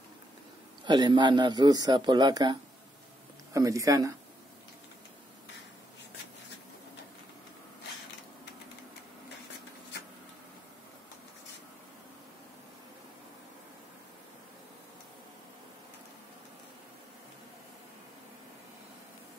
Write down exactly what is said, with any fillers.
alemana, rusa, polaca, americana.